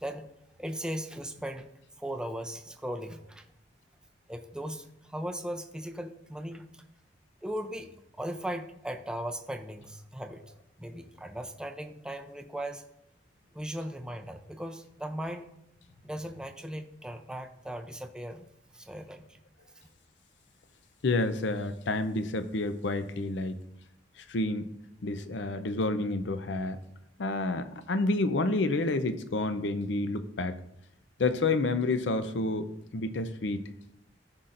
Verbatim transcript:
Then it says you spent four hours scrolling. If those hours was physical money, you would be horrified at our spending habits. Maybe understanding time requires visual reminder because the mind doesn't naturally track the disappear silently. Yes, uh, time disappear quietly like stream dis, uh, dissolving into hair. Uh, and we only realize it's gone when we look back. That's why memories are so bittersweet.